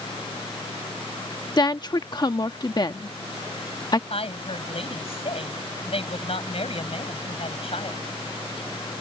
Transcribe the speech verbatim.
Dan should come up to Ben. I, I heard ladies say they would not marry a man who had a child.